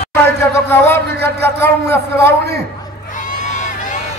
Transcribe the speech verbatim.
Itatoka wapi katika kaumu ya Firauni?